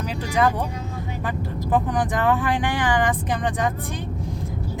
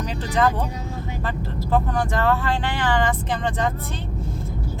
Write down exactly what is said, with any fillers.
আমি একটু যাব, বাট কখনো যাওয়া হয় নাই, আর আজকে আমরা যাচ্ছি।